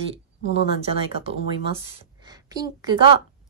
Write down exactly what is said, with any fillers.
ものなんじゃないかと思います。ピンクが